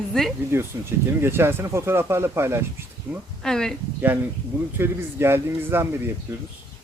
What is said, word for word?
videosunu çekelim. Geçen sene fotoğraflarla paylaşmıştık bunu. Evet. Yani bu ritüeli biz geldiğimizden beri yapıyoruz.